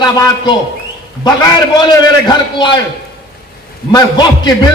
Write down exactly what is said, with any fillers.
को बगैर बोले मेरे घर को आए, मैं वक्फ की बिल